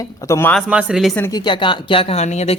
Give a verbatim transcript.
तो मास मास रिलेशन की क्या क्या कहानी है देखिए।